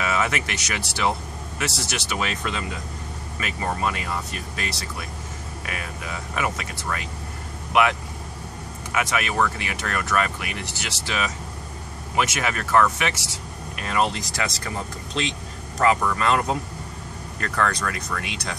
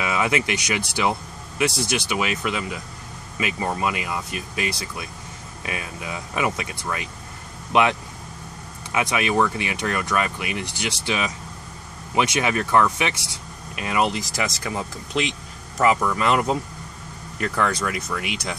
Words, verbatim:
Uh, I think they should still. This is just a way for them to make more money off you, basically. And uh, I don't think it's right. But that's how you work in the Ontario Drive Clean. It's just uh, once you have your car fixed and all these tests come up complete, proper amount of them, your car is ready for an e-test.